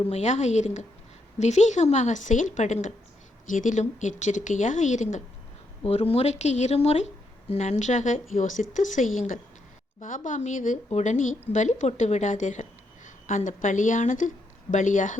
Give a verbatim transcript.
பொறுமையாக இருங்கள், விவேகமாக செயல்படுங்கள், எதிலும் எச்சரிக்கையாக இருங்கள். ஒரு முறைக்கு இருமுறை நன்றாக யோசித்து செய்யுங்கள். பாபா மீது உடனே பலி போட்டு விடாதீர்கள். அந்த பலியானது பலியாக